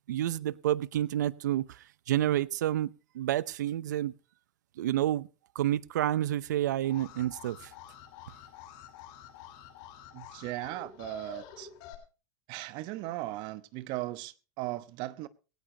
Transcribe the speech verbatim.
use the public internet to generate some bad things and, you know, commit crimes with A I and, and stuff. Yeah, but I don't know, and because of that